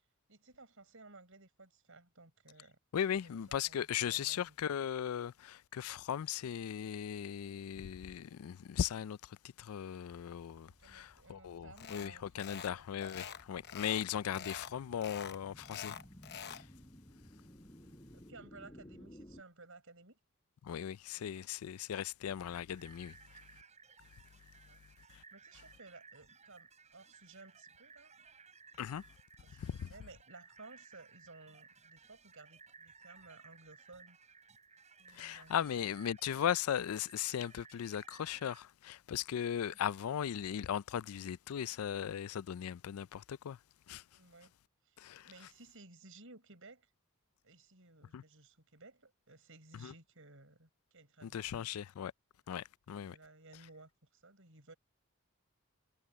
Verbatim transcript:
Les titres en français et en anglais, des fois, diffèrent. Donc, euh, Oui, oui, parce que donc je suis euh, sûr que, que From, c'est ça a un autre titre euh, au, au au- Canada, oui, oui, au ouais. Canada. Oui, oui, oui, oui. Mais ils ont gardé From bon, en français. Puis Umbrella Academy, c'est-tu Umbrella Academy? Oui, oui, c'est c'est c'est resté Umbrella Academy, oui. Mais tu sais, je trouve que, la- euh, comme hors sujet un petit peu, là, Mhm. ouais, mais la France, euh, ils ont des fois pour garder les termes euh, anglophones ou Ah, mais, l'anglicisme. mais tu vois, ça, c'est un peu plus accrocheur. Parce que avant, il, il en traduisait tout et ça, et ça donnait un peu n'importe quoi. Ouais. Mais, mais ici, c'est exigé au Québec. Ici, euh, Mhm. ben, je suis au Québec, là, euh, c'est Mhm. exigé que, qu'il y ait une De traduction. changer, ouais. Ouais, oui, oui. Là, il y a une loi pour ça. Donc, ils veulent